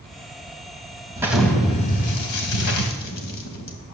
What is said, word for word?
(no speech)